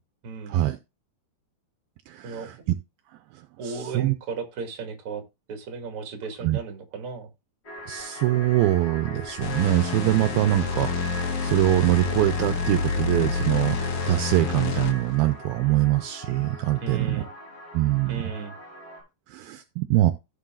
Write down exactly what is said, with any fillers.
うん。はい。その、い応そん援からプレッシャーに変わって、それがモチベーションにはい。なるのかな？そうでしょうね。それでまたなんか、それを乗り越えたっていうことで、その、達成感みたいなのもなるとは思いますし、ある程度の。うん。うん。まあ